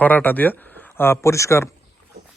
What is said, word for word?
পরাটা দিয়ে পরিষ্কার